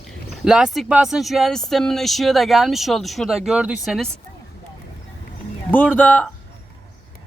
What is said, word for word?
Lastik basınç uyarı sisteminin ışığı da gelmiş oldu. Şurada gördüyseniz. Burada